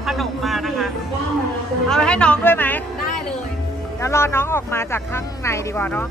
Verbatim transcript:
ขนมมานะคะเอาไปให้น้องด้วยไหมได้เลยเดี๋ยวรอน้องออกมาจากข้างในดีกว่าเนาะ